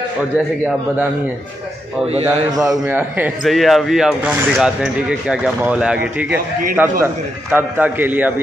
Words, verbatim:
और जैसे कि आप बादामी हैं और बादामी बाग में आ गए, सही है। अभी आपको हम दिखाते हैं, ठीक है, क्या क्या माहौल है आगे, ठीक है। तब तक तब तक के लिए अभी